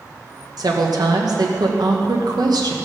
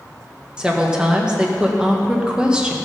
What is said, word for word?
Several times they put awkward questions.